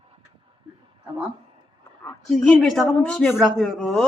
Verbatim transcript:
Tamam. Şimdi yirmi beş dakika bunu pişmeye bırakıyoruz.